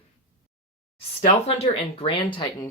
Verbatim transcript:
Stealth Hunter and Grand Titan